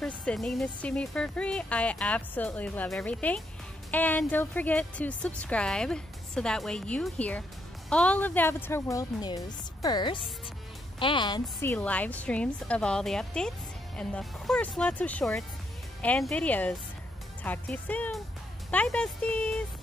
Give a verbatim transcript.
for sending this to me for free. I absolutely love everything. And don't forget to subscribe so that way you hear all of the Avatar World news first and see live streams of all the updates and of course lots of shorts and videos. Talk to you soon. Bye besties!